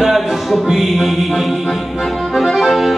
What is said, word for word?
descobrir.